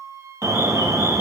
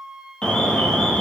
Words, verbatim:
(no speech)